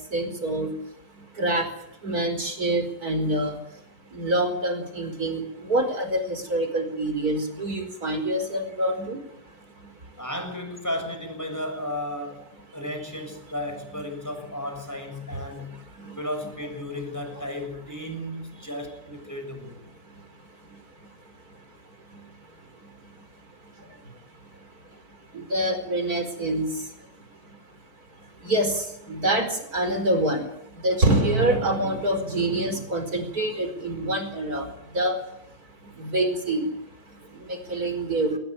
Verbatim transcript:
sense of craftsmanship and uh, long term thinking. What other historical periods do you find yourself drawn to? I'm really fascinated by the uh, reactions, the experience of art, science, and philosophy during that time. In just incredible. The Renaissance. Yes, that's another one. The sheer amount of genius concentrated in one era, the Vinci, Michelangelo.